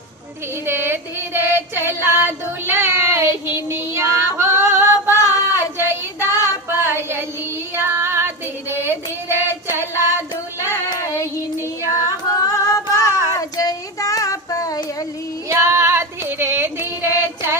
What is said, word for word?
धीरे धीरे चला दुल्हनिया हो बाजैदा पायलिया, धीरे धीरे चला दुल्हनिया हो बाजैदा पायलिया, धीरे धीरे चला